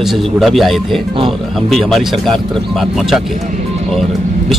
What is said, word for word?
सजीगुड़ा भी आए थे और हम भी हमारी सरकार तरफ बात पहुंचा के और